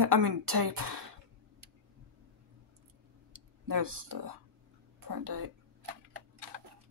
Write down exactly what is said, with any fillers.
I mean tape. There's the print date.